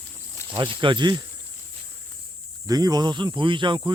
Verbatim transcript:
아직까지 능이버섯은 보이지 않고